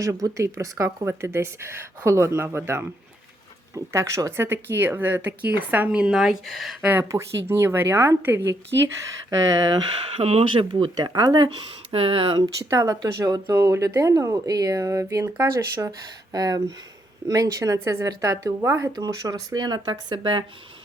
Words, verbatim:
може бути і проскакувати десь холодна вода. Так що це такі, такі самі найпохідні варіанти, в які е, може бути. Але е, читала теж одну людину, і він каже, що е, менше на це звертати уваги, тому що рослина так себе